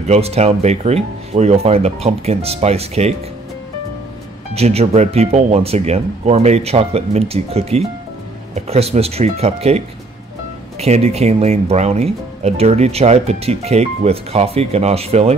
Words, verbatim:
Ghost Town Bakery, where you'll find the pumpkin spice cake. Gingerbread people once again. Gourmet chocolate minty cookie. A Christmas tree cupcake. Candy cane lane brownie. A dirty chai petite cake with coffee ganache filling.